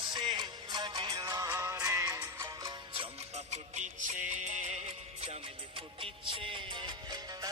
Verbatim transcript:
से लगला रे चंपा फुटिछे चामेली फुटिछे।